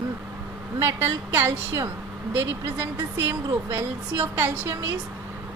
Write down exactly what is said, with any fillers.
metal calcium, they represent the same group. L C of calcium is